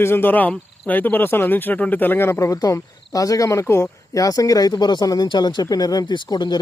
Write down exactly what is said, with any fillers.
Season ద్వారా రైతు భరోసాను అందించినటువంటి తెలంగాణ ప్రభుత్వం తాజాగా మనకు యాసంగి రైతు భరోసాను అందించాలని చెప్పి నిర్ణయం తీసుకోవడం జరిగింది.